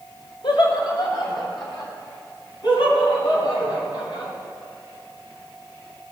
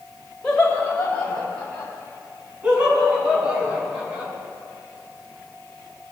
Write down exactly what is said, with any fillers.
(no speech)